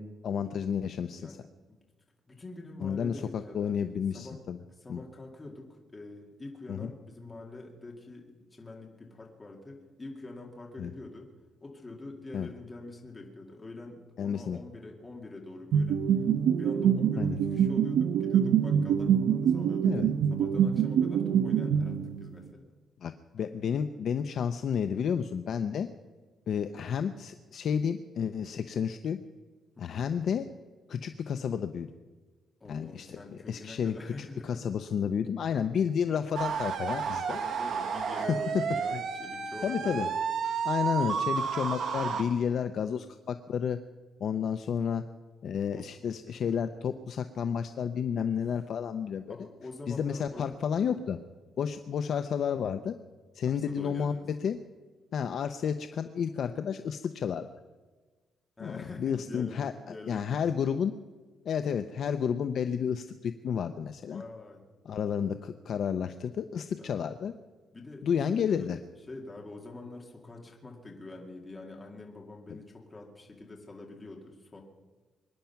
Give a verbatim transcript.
avantajını yaşamışsın sen. Bütün günü Neden de mahalledeydik sokakta ya. oynayabilmişsin Sabah tabii. Hı. sabah kalkıyorduk. Ee, ilk Hı uyanan hı. bizim mahalledeki çimenlik bir park vardı. İlk uyanan parka Evet. gidiyordu. Oturuyordu. Evet. Diğerlerinin gelmesini bekliyordu. Öğlen ona Gelmesini. on bire on bire doğru böyle. Bir anda on bir on iki Aynen. kişi oluyorduk. Gidiyorduk bakkaldan kolamızı alıyorduk. Evet. Sabahtan akşama kadar top oynayan taraftık biz mesela. Bak be- benim benim şansım neydi biliyor musun? Ben de e, hem s- şeyliyim, e, seksen üçlüyüm, hem de küçük bir kasabada büyüdüm. Yani Oo, işte sen köküne Eskişehir'in kadar. küçük bir kasabasında büyüdüm. Aynen bildiğin Rafadan tayfa ya bizde. Bilyeler oynuyor. Çelik Tabii çomak. tabii. Aynen öyle. Çelik çomaklar, bilyeler, gazoz kapakları, ondan sonra e, işte şeyler, toplu saklambaçlar, bilmem neler falan bile böyle. Bak o Bizde zamanlar mesela o park falan yoktu. Boş boş arsalar vardı. Senin arsada dediğin o oynuyordunuz. muhabbeti ha, arsaya çıkan ilk arkadaş ıslık çalardı. He, Tamam mı? Bir ıslığın her diğerleri yani diğerleri. her grubun evet evet her grubun belli bir ıslık ritmi vardı mesela. Vay. Aralarında k- kararlaştırdı. Islık çalardı. Bir de Duyan gelirdi. şeydi abi o zamanlar sokağa çıkmak da güvenliydi. Yani annem babam beni çok rahat bir şekilde salabiliyordu. Son